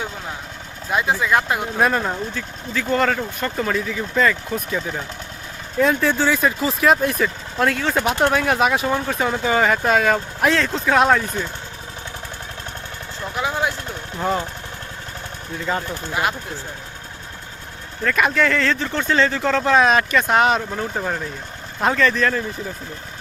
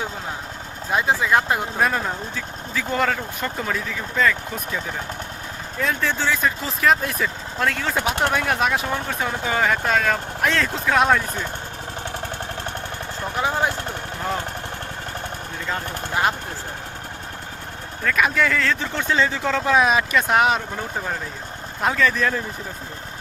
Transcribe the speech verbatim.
যাইতাছে গাত্তা করতে না না না ওদিক ওদিক ওভারে শক্ত মারি এদিকে প্যাক খোঁজ খেতে না এনতে দূর এই সাইড খোঁজ খেত এই সাইড মানে কি করছে বাতর ভাঙা জায়গা সমান করছে মানে তো হেতা আই এই খোঁজ খেত হালাই দিছে সকালে হালাইছিল হ্যাঁ এটা গাত তো গাত হচ্ছে এটা কালকে হে দূর করছিল হে দূর করার পর আটকে স্যার মানে উঠতে পারে না কালকে দিয়ে না মিছিল ছিল